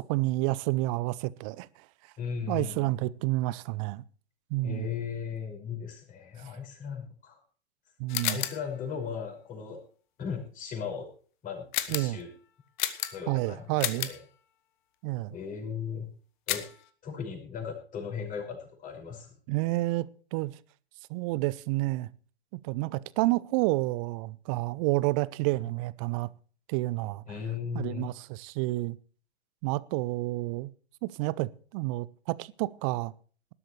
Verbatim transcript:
そこに休みを合わせて、うアイスランん。ド行ってみましたね。うえん。え、いいですね。アイスランドか。うアイん。スランドの、まあ、この島を、まあ、一ええ。周のようなはい、感はい。じで。ええええ、え、特になんかどの辺が良かったとかあります？えーっと、そうですね。やっぱなんか北の方がオーロラ綺麗に見えたなっていうのはうーありまん。すし、まあ、あと、そうですね。やっぱり、あの、滝とか、